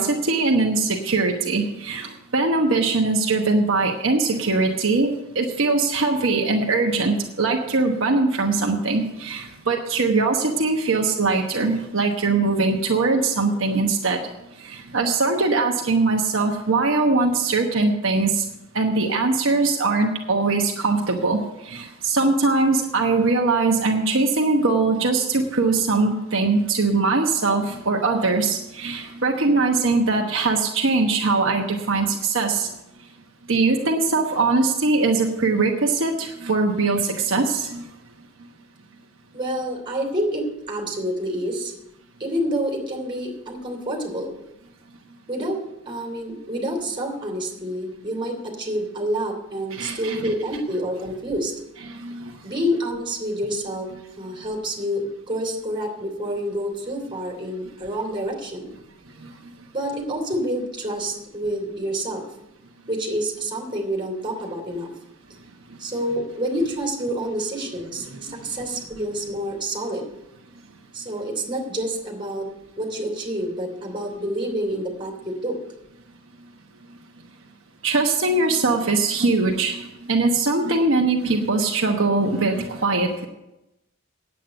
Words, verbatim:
Identity and insecurity. When ambition is driven by insecurity, it feels heavy and urgent, like you're running from something. But curiosity feels lighter, like you're moving towards something instead. I've started asking myself why I want certain things, and the answers aren't always comfortable. Sometimes I realize I'm chasing a goal just to prove something to myself or others. Recognizing that has changed how I define success. Do you think self-honesty is a prerequisite for real success? Well, I think it absolutely is, even though it can be uncomfortable. Without, I mean, without self-honesty, you might achieve a lot and still feel empty or confused. Being honest with yourself uh, helps you course correct before you go too far in a wrong direction. But it also builds trust with yourself, which is something we don't talk about enough. So when you trust your own decisions, success feels more solid. So it's not just about what you achieve, but about believing in the path you took. Trusting yourself is huge, and it's something many people struggle with quietly.